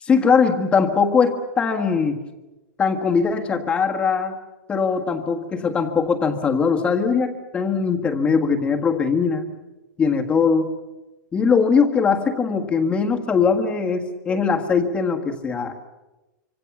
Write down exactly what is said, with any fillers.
Sí, claro, y tampoco es tan, tan comida de chatarra, pero tampoco que sea tampoco tan saludable. O sea, yo diría que está en intermedio porque tiene proteína, tiene todo. Y lo único que lo hace como que menos saludable es, es el aceite en lo que se hace.